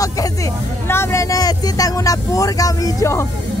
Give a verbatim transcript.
Que sí. No, hombre, necesitan una purga, bicho.